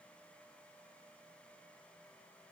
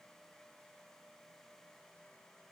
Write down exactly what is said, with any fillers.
(no speech)